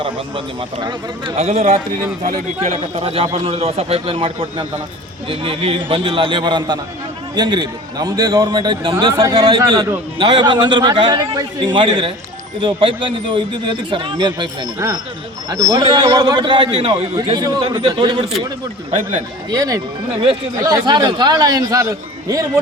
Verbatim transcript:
ಬಂದ್ ಬಂದು ಮಾತ್ರ ಹಗಲು ರಾತ್ರಿ ನಿಮ್ಮ ತಾಲೂಕಿಗೆ ಕೇಳಕತ್ತಾರ ಜಾಫರ್ ನೋಡಿದ್ರೆ ಹೊಸ ಪೈಪ್ ಲೈನ್ ಮಾಡಿಕೊಡ್ತೀನಿ ಅಂತಾನ, ಇಲ್ಲಿ ಇಲ್ಲಿ ಬಂದಿಲ್ಲ ಲೇಬರ್ ಅಂತಾನ. ಹೆಂಗ್ರಿ ಇದು? ನಮ್ಮದೇ ಗೌರ್ಮೆಂಟ್ ಐತಿ, ನಮ್ಮದೇ ಸರ್ಕಾರ ಐತಿ, ನಾವೇ ಬಂದು ನಿಂದಿರ್ಬೇಕಾ? ಹಿಂಗೆ ಮಾಡಿದರೆ ಇದು ಪೈಪ್ ಲೈನ್ ಇದು ಇದ್ದಿದ್ದು ಎದಕ್ಕೆ ಸರ್? ಮೇನ್ ಪೈಪ್ ಲೈನ್ ಅದು ಹೊಡೆದು ಬಿಟ್ಟರೆ ಆಯ್ತು. ನಾವು ಇದು ಜೆ ಸಿ ಬಿ ತಂದಿದ್ದೆ ತೋಡಿ ಬಿಡ್ತೀವಿ ಪೈಪ್ ಲೈನ್. ಏನಾಯ್ತು ಸುಮ್ಮನೆ ವೇಸ್ಟ್ ಇದೆ. ನೀರು